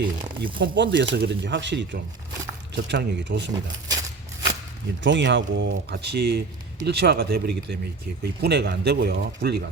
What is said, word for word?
이 폼 본드여서 그런지 확실히 좀 접착력이 좋습니다. 이 종이하고 같이 일체화가 되어버리기 때문에 이렇게 거의 분해가 안 되고요. 분리가